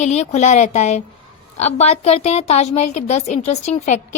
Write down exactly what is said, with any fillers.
के लिए खुला रहता है। अब बात करते हैं ताजमहल के दस इंटरेस्टिंग फैक्ट